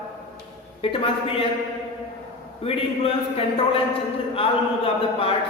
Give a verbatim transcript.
it must be a P D influence control and changes all moves of the parts